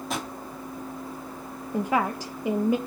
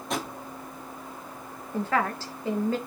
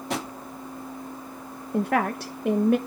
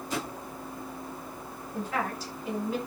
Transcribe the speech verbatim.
In fact, in